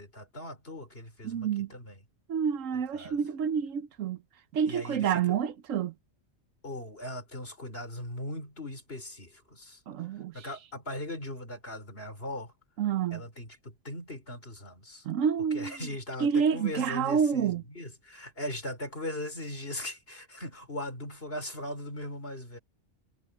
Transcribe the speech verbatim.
Ele tá tão à toa que ele fez uma aqui também. Ah, eu acho muito bonito. Tem que cuidar muito? Ou ela tem uns cuidados muito específicos. A, a barriga de uva da casa da minha avó, ah. ela tem tipo trinta e tantos anos. Ah, porque a gente tava até legal. conversando esses dias. É, a gente tá até conversando esses dias que o adubo foi as fraldas do meu irmão mais velho.